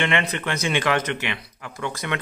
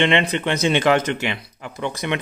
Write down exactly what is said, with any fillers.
resonant frequency निकाल चुके हैं, अप्रोक्सीमेट